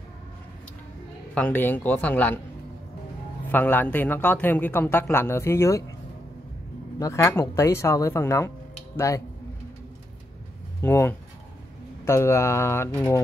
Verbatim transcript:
Phần điện của phần lạnh. Phần lạnh thì nó có thêm cái công tắc lạnh ở phía dưới. Nó khác một tí so với phần nóng. Đây. Nguồn từ uh, nguồn